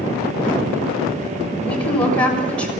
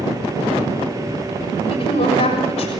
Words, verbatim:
Itu mau berapa?